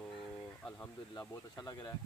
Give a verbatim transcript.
अल्हम्दुलिल्लाह बहुत अच्छा लग रहा है।